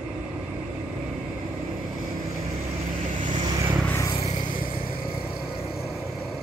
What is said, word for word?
(no speech)